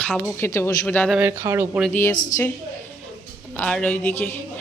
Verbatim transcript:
খাবো, খেতে বসবো। দাদাভাইয়ের খাওয়ার উপরে দিয়ে এসছে। আর ওইদিকে